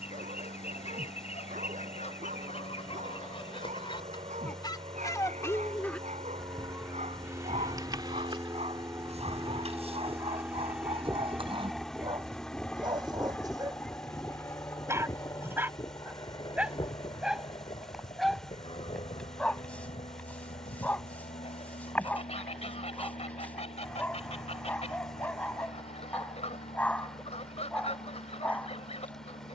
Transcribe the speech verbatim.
(no speech)